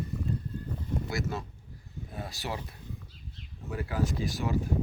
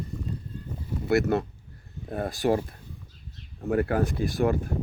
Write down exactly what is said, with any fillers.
видно сорт, американський сорт